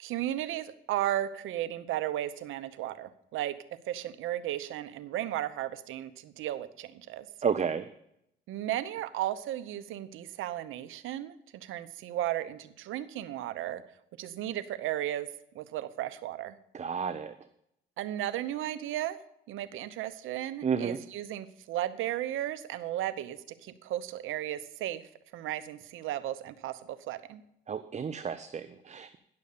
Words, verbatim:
Communities are creating better ways to manage water, like efficient irrigation and rainwater harvesting to deal with changes. Okay. Many are also using desalination to turn seawater into drinking water, which is needed for areas with little fresh water. Got it. Another new idea you might be interested in is Hmm. using flood barriers and levees to keep coastal areas safe from rising sea levels and possible flooding. Oh, interesting.